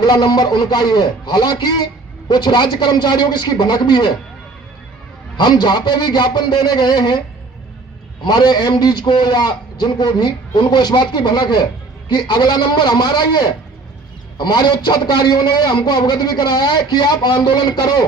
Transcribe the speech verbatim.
अगला नंबर उनका ही है। हालांकि कुछ राज्य कर्मचारियों की इसकी भनक भी है। हम जहां पे भी ज्ञापन देने गए हैं हमारे एमडीज को या जिनको भी, उनको इस बात की भनक है कि अगला नंबर हमारा ही है। हमारे उच्च अधिकारियों ने हमको अवगत भी कराया है कि आप आंदोलन करो,